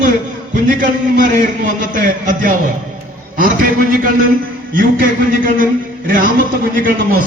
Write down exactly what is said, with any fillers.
കുഞ്ഞിക്കണ്ണന്മാരായിരുന്നു അന്നത്തെ അധ്യാപകർ. R K Kunhikannan, U K Kunhikannan, Ramath Kunhikannan master.